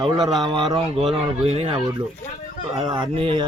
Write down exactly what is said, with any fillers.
అవుల రామారం గోదావరి పోయినాయి నా ఒడ్లు అన్ని